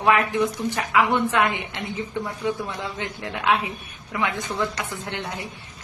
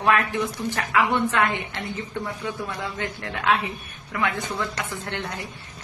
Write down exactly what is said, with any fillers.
वाढदिवस तुमच्या आहोंचा आहे आणि गिफ्ट मात्र तुम्हाला भेटलेलं आहे. तर माझ्यासोबत असं झालेलं आहे.